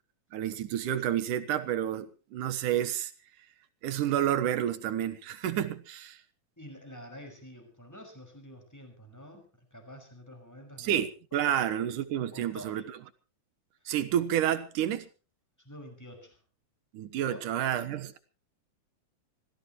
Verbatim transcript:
a la institución camiseta, pero no sé, es, es un dolor verlos también. Y la, la verdad que sí, por lo menos en los últimos tiempos, ¿no? Capaz en otros momentos no. Sí, claro, en los últimos Un tiempos, sobre todo. poco. Sí, ¿tú qué edad tienes? Yo tengo veintiocho. Veintiocho. Ah,